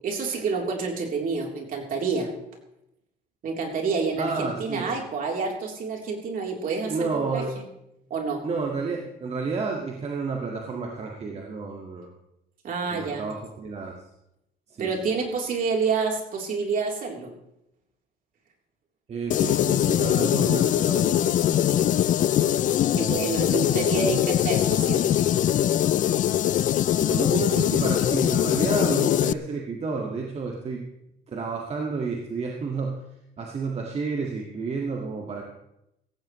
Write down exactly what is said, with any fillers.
Eso sí que lo encuentro entretenido, me encantaría. Me encanría. ¿Y en Ah, Argentina hay? sí. Pues hay harto cine argentino ahí, ¿puedes hacer No, doblaje? ¿O no? no, en realidad, en realidad están en una plataforma extranjera, no, no, no. Ah, Como ya. trabajo freelance. Pero Sí. tienes posibilidad, posibilidad de hacerlo. Eh, sí, tengo una, tengo una cuenta de YouTube. Qué bueno, me gustaría dedicarme a eso siempre. Sí, para, sí, en realidad me gustaría ser escritor. De hecho, estoy trabajando y estudiando, haciendo talleres y escribiendo como para